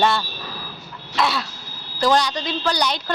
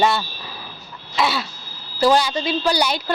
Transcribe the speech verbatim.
তোমার এতদিন পর লাইট